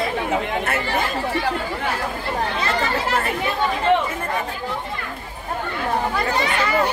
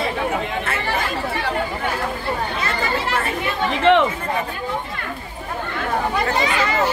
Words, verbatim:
Ay,